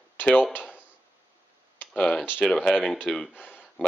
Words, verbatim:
tilt uh, instead of having to